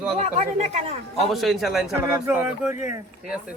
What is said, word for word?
অবশ্যই ইনশাআল্লাহ ইনশাআল্লাহ ঠিক আছে।